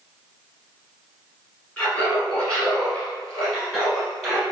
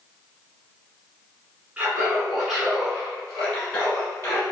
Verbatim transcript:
I've gotta watch out. I need talent.